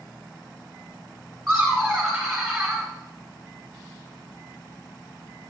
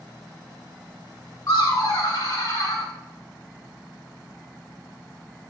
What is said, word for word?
(no speech)